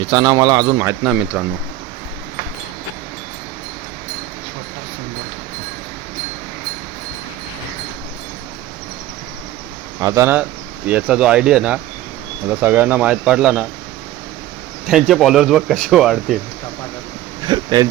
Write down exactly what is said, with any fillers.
हिचा नाव मला अजून माहित नाही मित्रांनो. छोटा सुंदर. आता ना याचा जो आयडिया ना मला सगळ्यांना माहीत पडला ना, त्यांचे फॉलोअर्स बघ कसे वाढतील.